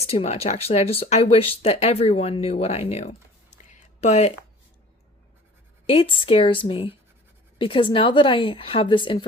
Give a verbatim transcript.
too much, actually. I just, I wish that everyone knew what I knew. But it scares me because now that I have this information,